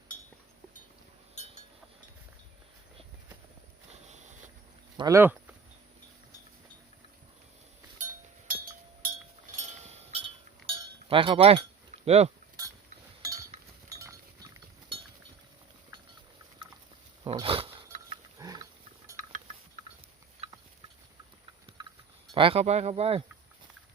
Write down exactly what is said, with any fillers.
มาเร็วไปเข้าไปเร็วไปเข้าไปเข้าไป